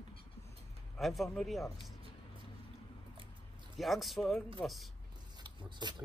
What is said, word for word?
Einfach nur die Angst. Die Angst vor irgendwas.